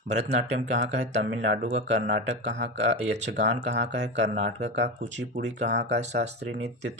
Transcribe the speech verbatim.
भरतनाट्यम कहाँ का है? तमिलनाडु का। कर्नाटक कहाँ का? यक्षगान कहाँ का है? कर्नाटक का। कुचिपुड़ी कहाँ का है? शास्त्रीय नृत्य